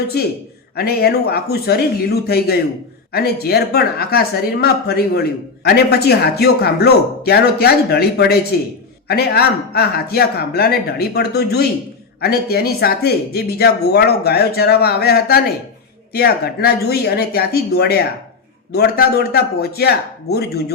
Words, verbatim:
છે અને એનું આખું શરીર લીલું થઈ ગયું અને ઝેર પણ આખા શરીરમાં ફરી વળ્યું અને પછી હાથીઓ ખાંભલો ત્યાંનો ત્યાં જ ઢળી પડે છે અને આમ આ હાથીયા ખાંભલાને ઢળી પડતો જોઈ અને તેની સાથે જે બીજા ગોવાળો ગાયો ચરાવવા આવ્યા હતા ને તે આ ઘટના જોઈ અને ત્યાંથી દોડ્યા દોડતા દોડતા પહોંચ્યા ગુર ઝુંઝુવાડા